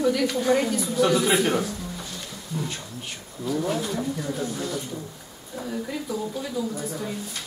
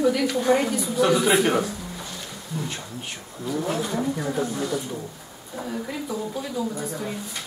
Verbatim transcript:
Один попередній судовий засідання. Це вже третій раз. Нічого, нічого. Крім того, повідомити сторін.